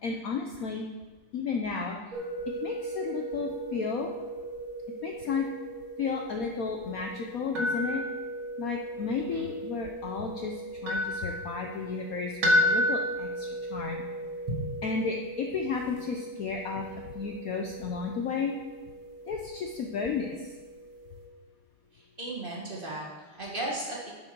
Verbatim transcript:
And honestly, even now, it makes a little feel, it makes life feel a little magical, doesn't it? Like maybe we're all just trying to survive the universe with a little extra charm. And if we happen to scare off a few ghosts along the way, that's just a bonus. Amen to that. I guess at